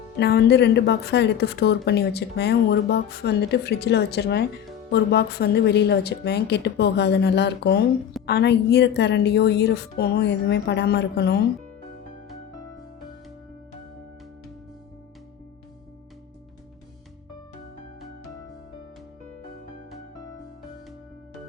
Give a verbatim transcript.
நான் வந்து ரெண்டு பாக்ஸாக எடுத்து ஸ்டோர் பண்ணி வச்சுக்குவேன். ஒரு பாக்ஸ் வந்துட்டு ஃப்ரிட்ஜில் வச்சுருவேன், ஒரு பாக்ஸ் வந்து வெளியில் வச்சுக்குவேன். கெட்டு போகாது, நல்லாயிருக்கும். ஆனால் ஈரக்கரண்டியோ ஈர ஸ்பூனோ எதுவுமே படாமல் இருக்கணும்.